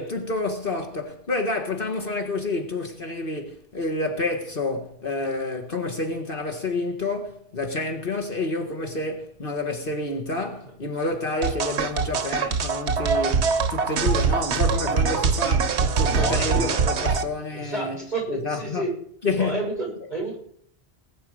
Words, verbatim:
tutto storto. Beh dai, potremmo fare così, tu scrivi il pezzo eh, come se l'Inter avesse vinto la Champions e io come se non l'avesse vinta, in modo tale che li abbiamo già pronti tutti e due, no? Un po' come quando si fa tutto per le persone. Esatto, esatto. Sì, sì. Che... Oh, hai avuto, hai avuto...